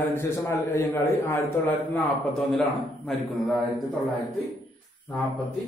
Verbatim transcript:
അതിനുശേഷം അയ്യങ്കാളി ആയിരത്തി തൊള്ളായിരത്തി നാൽപ്പത്തി ഒന്നിലാണ് മരിക്കുന്നത്. ആയിരത്തി തൊള്ളായിരത്തി നാൽപ്പത്തി